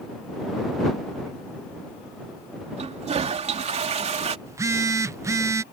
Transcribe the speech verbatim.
(no speech)